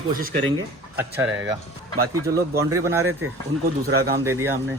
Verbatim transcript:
कोशिश करेंगे, अच्छा रहेगा। बाकी जो लोग बाउंड्री बना रहे थे उनको दूसरा काम दे दिया हमने,